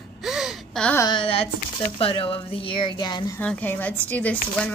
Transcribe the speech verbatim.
Uh, that's the photo of the year again. Okay, let's do this one